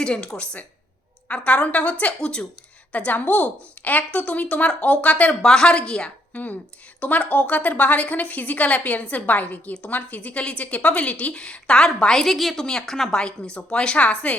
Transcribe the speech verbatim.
Accident করছে, আর কারণটা হচ্ছে উঁচু। তা জাম্বু, এক তো তুমি তোমার অকাতের বাহার গিয়া হুম তোমার অকাতের বাহার এখানে ফিজিক্যাল অ্যাপিয়ারেন্সের বাইরে গিয়ে, তোমার ফিজিক্যালি যে ক্যাপাবিলিটি তার বাইরে গিয়ে তুমি একখানা বাইক নিছো, পয়সা আছে